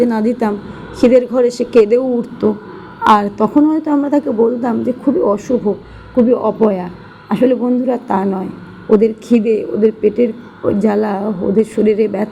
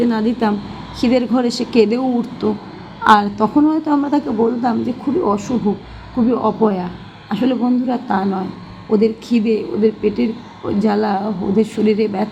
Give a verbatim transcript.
না দিতাম খিদের ঘরে সে কেঁদেও উঠতো। আর তখন হয়তো আমরা তাকে বলতাম যে খুবই অশুভ, খুবই অপয়া। আসলে বন্ধুরা তা নয়, ওদের খিদে, ওদের পেটের জ্বালা, ওদের শরীরে ব্যথা